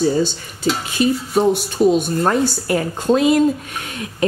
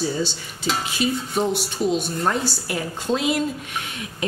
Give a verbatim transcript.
is to keep those tools nice and clean.